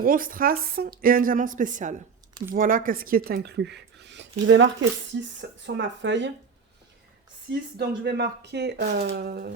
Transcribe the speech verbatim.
Gros strass et un diamant spécial. Voilà qu'est-ce qui est inclus. Je vais marquer six sur ma feuille. six, donc je vais marquer euh,